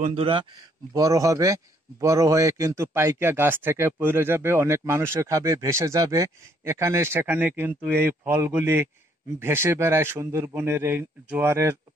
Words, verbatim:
বন্ধুরা বড় হবে, বড় হয়ে কিন্তু পাইকা গাছ থেকে পড়ে যাবে, অনেক মানুষে খাবে, ভেসে যাবে। এখানে সেখানে কিন্তু এই ফলগুলি ভেসে বেড়ায় সুন্দরবনের এই জোয়ারের